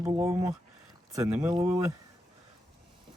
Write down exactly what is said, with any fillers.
ловимо. Це не ми ловили.